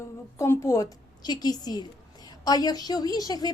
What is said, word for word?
компот чи кисіль. А якщо в інших